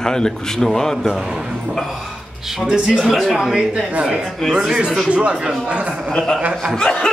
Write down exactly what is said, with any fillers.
Heineken Snoada. Oh, this is my mate then. Release the dragon.